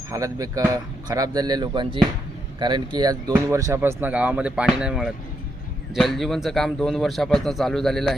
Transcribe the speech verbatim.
हालत बेका खराब झाली लोकांची, कारण की आज दोन वर्षापासून गावामध्ये पाणी नाही मिळत। जलजीवनचं काम दोन वर्षापासून चालू झालेलं आहे।